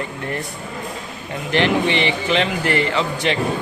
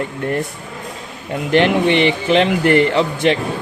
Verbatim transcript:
like this, and then we clamp the object